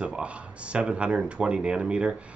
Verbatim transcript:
of uh, seven hundred twenty nanometer.